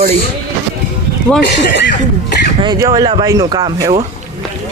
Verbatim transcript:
જો ઓલા ભાઈ નું કામ હે હો